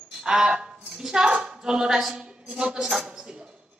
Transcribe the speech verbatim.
আর বিশাল জলরাশি ভূমধ্যসাগর ছিল।